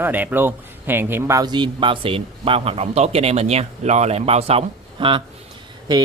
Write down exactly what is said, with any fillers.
rất là đẹp luôn. Hàng thì em bao zin, bao xịn, bao hoạt động tốt cho anh em mình nha, lo là em bao sống ha.